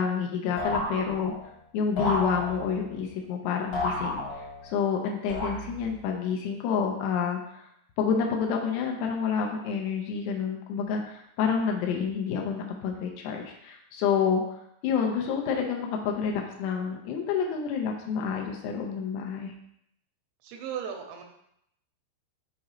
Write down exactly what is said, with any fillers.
hihiga ka lang pero yung diwa mo or yung isip mo parang gising. So, ang tendency niyan paggising ko, ah, pagod na pagod ako niyan, parang wala akong energy, gano'n. Kumbaga parang na-drain, hindi ako nakapag-recharge. So, yun gusto ko talagang makapag-relax ng yung talagang relax, maayos sa loob ng bahay. Siguro ang